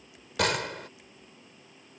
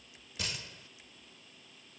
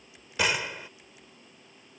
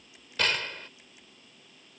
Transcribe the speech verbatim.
(no speech)